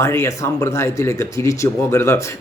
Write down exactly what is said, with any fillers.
പഴയ സമ്പ്രദായത്തിലേക്ക് തിരിച്ചു പോകരുത്.